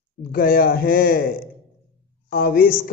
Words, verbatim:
गया है। आवेश